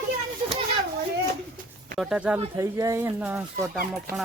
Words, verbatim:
છોટા ચાલુ થઈ જાય અને છોટામાં પણ